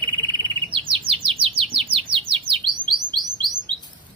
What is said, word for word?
(no speech)